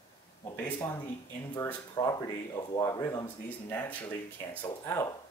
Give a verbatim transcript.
Well, based on the inverse property of logarithms, these naturally cancel out.